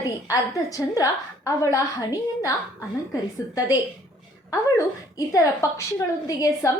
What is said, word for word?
ಅರ್ಧಚಂದ್ರ ಅವಳ ಹಣೆಯನ್ನು ಅಲಂಕರಿಸುತ್ತದೆ. ಅವಳು ಇತರ ಪಕ್ಷಿಗಳೊಂದಿಗೆ ಸಂ